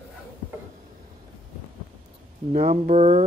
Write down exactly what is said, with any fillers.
Number